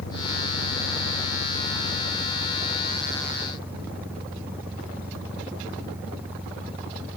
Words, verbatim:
(no speech)